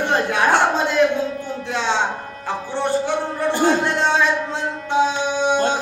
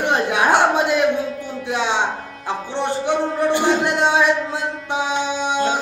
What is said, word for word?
जाळ्यामध्ये गुंतून त्या आक्रोश करून रडू लागलेल्या आहेत म्हणतात.